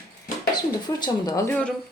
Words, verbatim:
Şimdi fırçamı da alıyorum.